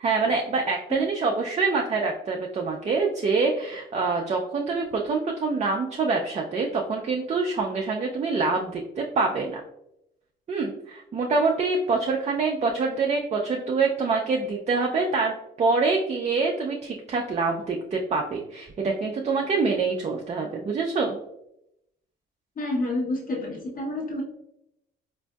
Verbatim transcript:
হ্যাঁ, মানে বা একটা জিনিস অবশ্যই মাথায় রাখতে হবে তোমাকে, যে আহ, যখন তুমি প্রথম প্রথম নামছো ব্যবসাতে তখন কিন্তু সঙ্গে সঙ্গে তুমি লাভ দেখতে পাবে না। হুম। মোটামুটি বছরখানেক, বছর দেড়েক, বছর দুয়েক তোমাকে দিতে হবে, তারপরে গিয়ে তুমি ঠিকঠাক লাভ দেখতে পাবে। এটা কিন্তু তোমাকে মেনেই চলতে হবে, বুঝেছো? হ্যাঁ হ্যাঁ, আমি বুঝতে পেরেছি। তার মানে তুমি